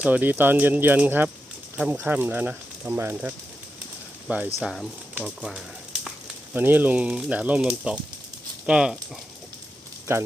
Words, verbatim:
สวัสดีตอนเย็นๆครับค่ำๆแล้วนะประมาณสักบ่ายสามกว่าๆวันนี้ลุงแดดร่มลมตกก็กัน